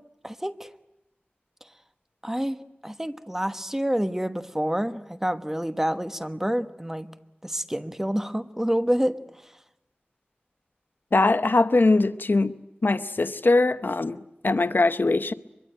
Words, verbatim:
I think I I think last year or the year before, I got really badly sunburned and like the skin peeled off a little bit. That happened to my sister um, at my graduation.